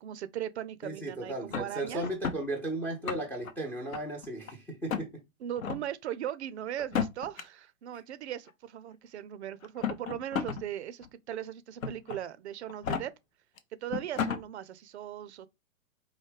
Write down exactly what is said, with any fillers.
como se trepan y Sí, sí, caminan ahí total. como Ser, ser arañas. zombie te convierte en un maestro de la calistenia, una vaina así. No, un maestro yogi, ¿no me has visto? No, yo diría eso, por favor, que sean Romero, por favor, o por lo menos los de esos que tal vez has visto esa película de Shaun of the Dead, que todavía son nomás así sonso,